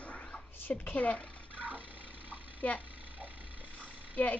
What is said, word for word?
Should kill it. Yeah. Yeah.